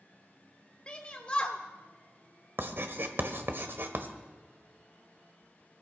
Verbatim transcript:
Leave me alone!